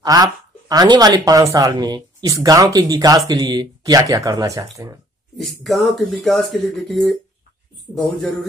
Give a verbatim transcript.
आप आने वाले पांच साल में इस गांव के विकास के लिए क्या क्या करना चाहते हैं? इस गांव के विकास के लिए देखिए बहुत जरूरी